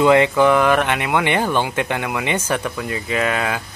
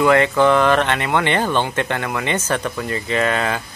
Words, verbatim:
dua ekor anemone ya, long tip anemone ataupun juga